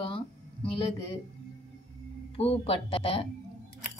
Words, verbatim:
மிளகு, பூ, பட்டை,